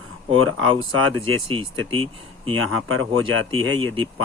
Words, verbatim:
और अवसाद जैसी स्थिति यहाँ पर हो जाती है यदि